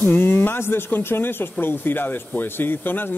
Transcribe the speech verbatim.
más desconchones os producirá después y zonas